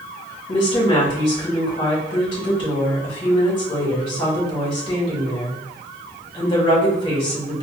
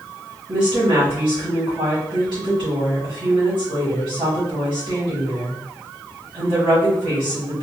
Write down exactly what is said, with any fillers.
Mister Matthews, coming quietly to the door a few minutes later, saw the boy standing there, and the rugged face of the